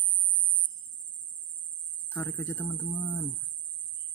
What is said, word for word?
Tarik aja teman-teman.